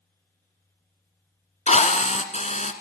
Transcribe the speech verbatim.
(no speech)